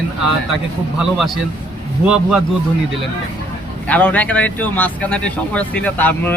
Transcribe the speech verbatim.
তাকে খুব ভালোবাসেন, ভুয়া ভুয়া দুধ ধনী দিলেন, কারণ এখানে একটু মাঝখানে সমস্যা ছিল, তার